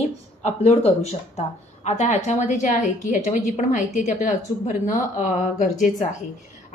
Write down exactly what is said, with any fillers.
Upload करू शकता। आता ह्याच्यामध्ये जे आहे की ह्याच्यामध्ये जी पण माहिती आहे ती आपल्याला अचूक भरणं गरजेचं आहे।